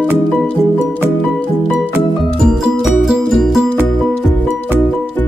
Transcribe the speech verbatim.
(no speech)